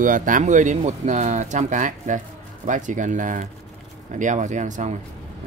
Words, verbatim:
từ tám mươi đến một trăm cái. Đây các bác chỉ cần là đeo vào cho em là xong rồi.